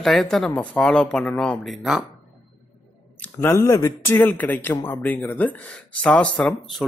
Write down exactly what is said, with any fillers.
டயத்தை நம்ம ஃபாலோ பண்ணணும் அப்படின்னா நல்ல வெற்றிகள் கிடைக்கும் அப்படிங்கிறது சாஸ்திரம் சொல்